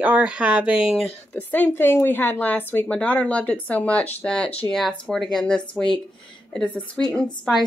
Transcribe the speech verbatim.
We are having the same thing we had last week. My daughter loved it so much that she asked for it again this week. It is a sweet and spicy